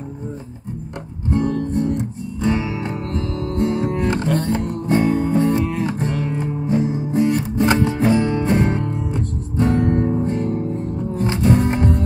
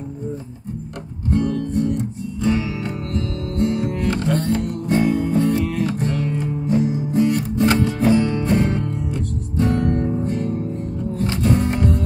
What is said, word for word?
(no speech)